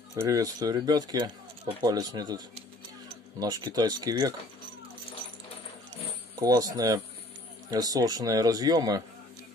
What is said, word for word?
Приветствую, ребятки. Попались мне тут наш китайский век. Классные эс о шные разъемы.